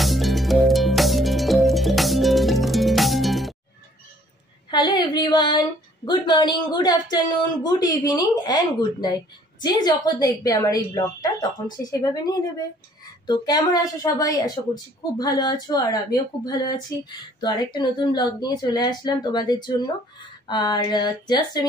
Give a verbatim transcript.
Hello everyone, good morning, good afternoon, good evening and good night. যে যখন দেখবে আমার এই ব্লগটা তখন সে সেভাবে নিয়ে নেবে। তো কেমন আছো সবাই? আশা করছি খুব ভালো আছো, আর আমিও খুব ভালো আছি। তো আরেকটা নতুন ব্লগ নিয়ে চলে আসলাম তোমাদের জন্য। আর জাস্ট আমি